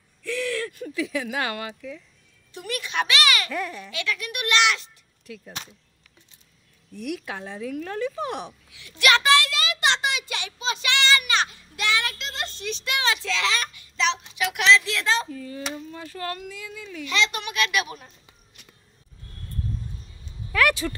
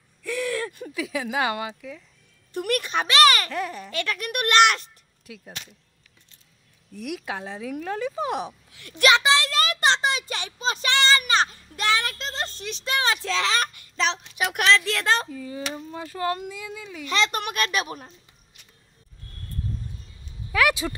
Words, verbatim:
দিয়ে না আমাকে। তুমি খাবে? হ্যাঁ। এটা কিন্তু লাস্ট। ঠিক আছে। ই কালারিং ললিপপ। যতই যাই ততই চাই, পোষায় আর না। দেয়ার একটা তো সিস্টেম আছে। হ্যাঁ দাও, সব খাবার দিয়ে দাও। এ মা সব নিয়ে নিলি? হ্যাঁ তোমাকে দেব না। এ ছুট